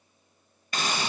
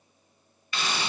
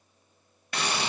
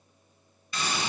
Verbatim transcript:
(no speech)